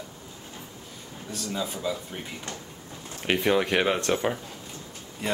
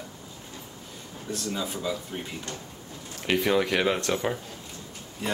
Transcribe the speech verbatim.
This is enough for about three people. Are you feeling okay about it so far?